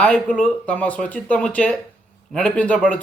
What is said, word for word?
నాయకులు తమ స్వచిత్తముచే నడిపించబడుచు